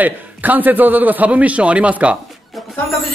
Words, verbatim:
関節技とかサブミッションありますか？三角